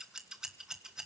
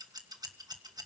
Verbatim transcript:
(no speech)